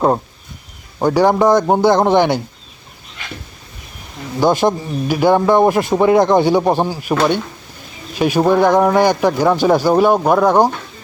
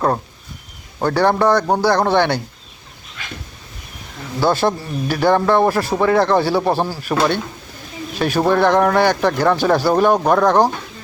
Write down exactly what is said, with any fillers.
ওই ড্রামটা গন্ধ এখনও যায় নাই দর্শক। ড্রামটা অবশ্য সুপারি রাখা হয়েছিল, পছন্দ সুপারি, সেই সুপারি রাখার কারণে একটা ঘেরান চলে আসছে। ওগুলো ঘরে রাখো।